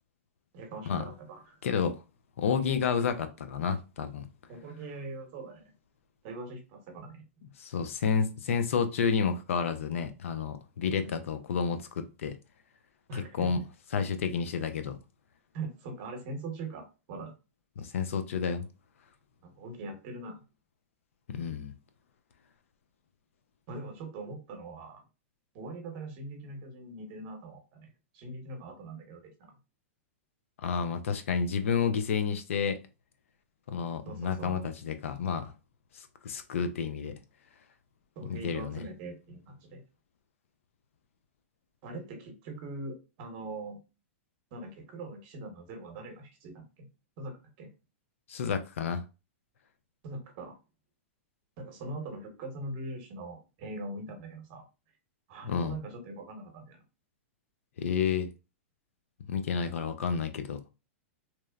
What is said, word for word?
いや、かもしれなかっまあ、たか。けど、扇がうざかったかな、多分。扇はそうだね。だいぶ足引っ張ってたからね。そう、戦、戦争中にもかかわらずね、あの、ビレッタと子供作って結婚最終的にしてたけど、そっか、あれ戦争中か。まだ。戦争中だよ。なんか扇やってるな。うん。まあでもちょっと思ったのは、終わり方が進撃の巨人に似てるなと思ったね。進撃のが後なんだけどできたな。ああ、まあ確かに自分を犠牲にして、そのそうそう仲間たそちでか、まあ、救救うって意味でう。そう、似てるよね。平和を集めてっていう感じで。あれって結局、あの、なんだっけ、黒の騎士団のゼロは誰が引き継いだんだっけ？スザクだっけ？スザクかな。スザクか。なんかその後の復活のルルーシュの映画を見たんだけどさ、あれもなんうん。かちょっとよくわかんなかったんだよな。ええ、見てないからわかんないけど。